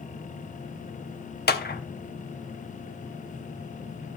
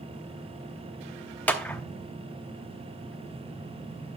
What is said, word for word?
(no speech)